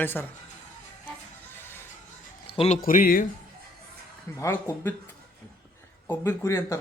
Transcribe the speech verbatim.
sir full ಕುರಿ ಭಾಳ ಕೊಬ್ಬಿತ್ತು ಕೊಬ್ಬಿದ ಕುರಿ ಅಂತಾರೆ